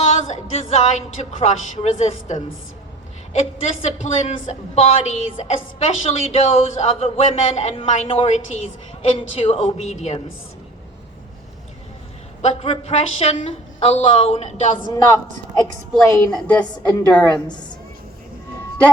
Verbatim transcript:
laws designed to crush resistance. It disciplines bodies, especially those of women and minorities, into obedience. But repression alone does not explain this endurance.